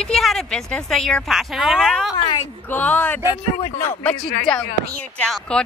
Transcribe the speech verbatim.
If you had a business that you were passionate oh about. Oh my god. Then you would know, but you don't. You don't. God